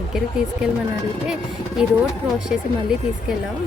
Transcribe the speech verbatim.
దగ్గరికి తీసుకెళ్ళమని అడిగితే ఈ రోడ్ క్రాస్ చేసి మళ్ళీ తీసుకెళ్ళాం.